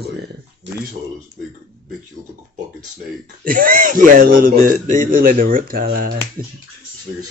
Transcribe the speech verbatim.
Like, these hoes make make you look like a fucking snake. Yeah, a little bit. They look like the reptile eye. This nigga